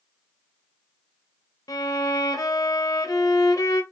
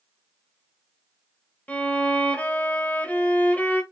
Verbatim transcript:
(no speech)